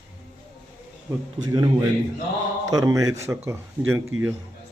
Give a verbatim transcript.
ਤੁਸੀਂ ਕਹਿੰਦੇ ਮੋਬਾਈਲ ਧਰਮ ਹਿਤ ਸਕਾ ਜਨਕੀਆ।